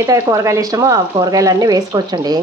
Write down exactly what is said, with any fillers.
అయితే కూరగాయలు ఇష్టమో ఆ కూరగాయలు అన్నీ వేసుకోవచ్చండి.